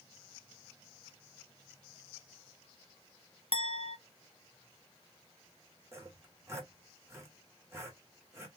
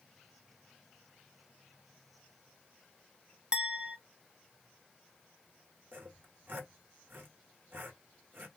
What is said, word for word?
(no speech)